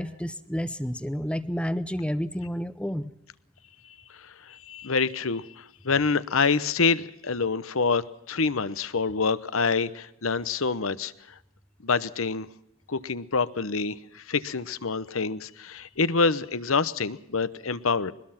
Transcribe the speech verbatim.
dis- lessons, you know, like managing everything on your own. Very true. When I stayed alone for three months for work, I learned so much: budgeting, cooking properly, fixing small things. It was exhausting but empowering.